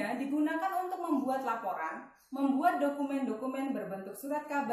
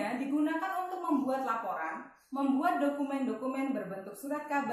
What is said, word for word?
digunakan untuk membuat laporan, membuat dokumen-dokumen berbentuk surat kabar,